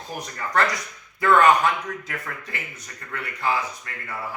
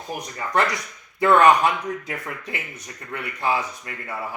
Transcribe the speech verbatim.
closing up. Regist- there are a hundred different things that could really cause this, maybe not a hundred.